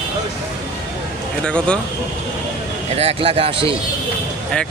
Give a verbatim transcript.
এটা কত? এটা এক লাখ আশি। এক